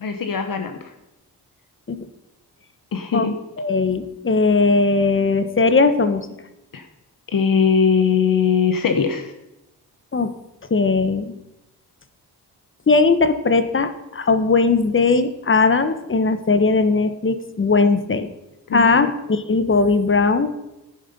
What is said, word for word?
Parece que vas ganando. Ok. Eh, ¿series o música? Eh, series. Ok. ¿Quién interpreta a Wednesday Addams en la serie de Netflix Wednesday? A. Millie Bobby Brown.